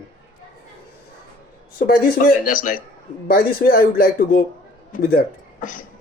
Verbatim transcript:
So by this way, okay, that's nice. By this way, I would like to go with that.